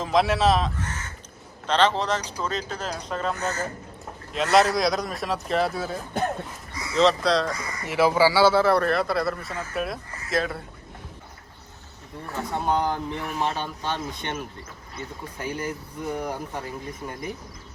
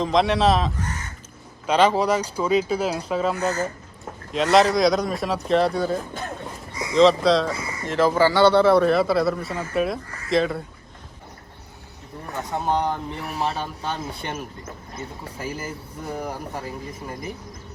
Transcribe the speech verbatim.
ಮೊನ್ನೆ ನಾ ತರಕ್ಕೆ ಹೋದಾಗ ಸ್ಟೋರಿ ಇಟ್ಟಿದ್ದೆ ಇನ್ಸ್ಟಾಗ್ರಾಮ್ದಾಗ, ಎಲ್ಲರಿಗೂ ಎದ್ರದ್ದು ಮಿಷನ್ ಅಂತ ಕೇಳತ್ತಿದ್ರಿ. ಇವತ್ತು ಇದೊಬ್ರು ಅಣ್ಣರ್ ಅದಾರ, ಅವ್ರು ಹೇಳ್ತಾರೆ ಎದ್ರ ಮಿಷನ್ ಅಂತೇಳಿ, ಕೇಳ್ರಿ. ಇದು ರಸಮ ಮೇವು ಮಾಡೋಂಥ ಮಿಷನ್ ರೀ. ಇದಕ್ಕೂ ಸೈಲೇಜ್ ಅಂತಾರೆ ಇಂಗ್ಲೀಷ್ನಲ್ಲಿ.